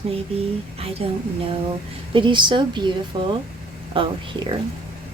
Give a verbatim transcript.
maybe, I don't know, but he's so beautiful. Oh, here.